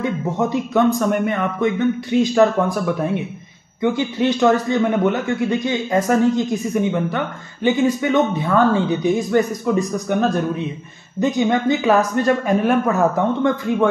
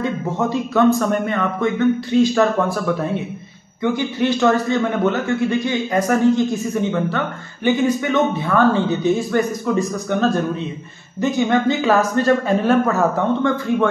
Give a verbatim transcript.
बहुत ही कम समय में आपको एकदम थ्री स्टार कॉन्सेप्ट बताएंगे। क्योंकि थ्री स्टार इसलिए मैंने बोला क्योंकि देखिए ऐसा नहीं कि किसी से नहीं बनता, लेकिन इस पे लोग ध्यान नहीं देते, इस वजह से इसको डिस्कस करना जरूरी है। देखिए मैं अपनी क्लास में जब एन एल एम पढ़ाता हूं तो मैं फ्री